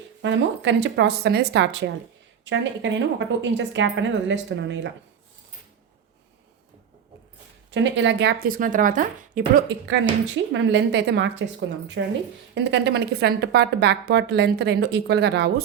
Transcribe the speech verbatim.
మనము ఇక్కడ నుంచి ప్రాసెస్ అనేది స్టార్ట్ చేయాలి. చూడండి, ఇక్కడ నేను ఒక టూ ఇంచెస్ గ్యాప్ అనేది వదిలేస్తున్నాను. ఇలా చూడండి, ఇలా గ్యాప్ తీసుకున్న తర్వాత ఇప్పుడు ఇక్కడ నుంచి మనం లెంత్ అయితే మార్క్ చేసుకుందాం. చూడండి, ఎందుకంటే మనకి front part back part length రెండు ఈక్వల్గా రావు.